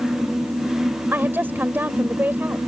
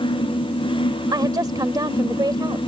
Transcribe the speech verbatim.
I have just come down from the great house.